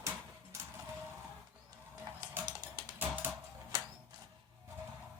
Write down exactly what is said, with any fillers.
(no speech)